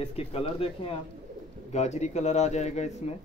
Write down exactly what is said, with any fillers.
इसके कलर देखें आप, गाजरी कलर आ जाएगा इसमें।